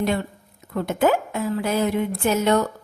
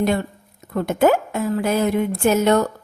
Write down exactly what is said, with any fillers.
ഇതിൻ്റെ കൂട്ടത്ത് നമ്മുടെ ഒരു ജെല്ലോ